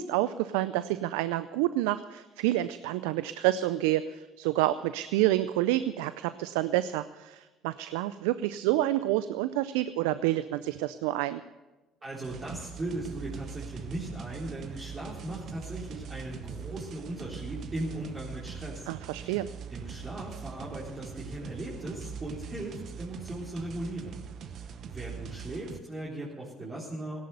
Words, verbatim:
ist aufgefallen, dass ich nach einer guten Nacht viel entspannter mit Stress umgehe. Sogar auch mit schwierigen Kollegen, da klappt es dann besser. Macht Schlaf wirklich so einen großen Unterschied oder bildet man sich das nur ein? Also, das bildest du dir tatsächlich nicht ein, denn Schlaf macht tatsächlich einen großen Unterschied im Umgang mit Stress. Ah, verstehe. Im Schlaf verarbeitet das Gehirn Erlebtes und hilft, Emotionen zu regulieren. Wer gut schläft, reagiert oft gelassener